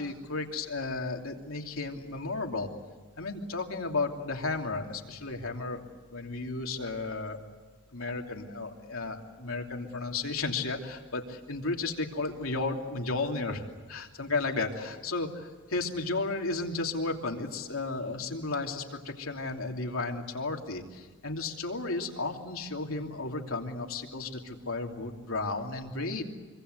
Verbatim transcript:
the quirks uh, that make him memorable. I mean, talking about the hammer, especially hammer when we use uh, American uh, uh, American pronunciations, yeah. But in British they call it Mjol- Mjolnir, some kind like that. So his Mjolnir isn't just a weapon; it uh, symbolizes protection and a divine authority. And the stories often show him overcoming obstacles that require both brawn and brain.